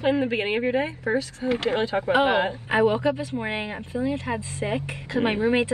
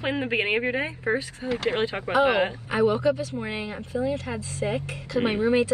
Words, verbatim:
In the beginning of your day first, because I didn't really talk about oh, that. I woke up this morning, I'm feeling a tad sick because mm. my roommate